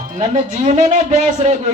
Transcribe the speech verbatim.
ನನ್ನ ಜೀವನನ ಬೇಸರ